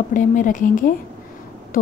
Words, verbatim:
कपड़े में रखेंगे